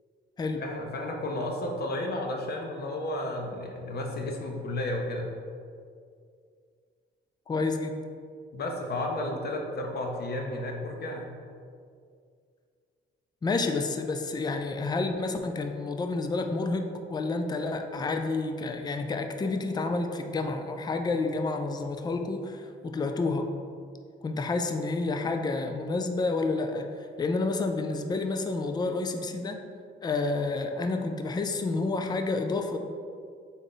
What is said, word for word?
حلو. احنا فاحنا كنا اصلا طالعين علشان هو نمثل اسم الكلية وكده. كويس جدا. بس فقعدنا الثلاث اربع ايام هناك ورجعنا. ماشي، بس بس يعني هل مثلا كان الموضوع بالنسبة لك مرهق، ولا انت لا عادي ك يعني كاكتيفيتي اتعملت في الجامعة او حاجة الجامعة نظمتها لكم وطلعتوها، كنت حاسس ان هي حاجة مناسبة ولا لا؟ لان انا مثلا بالنسبة لي مثلا موضوع الاي سي بي سي ده، آه انا كنت بحس ان هو حاجة اضافة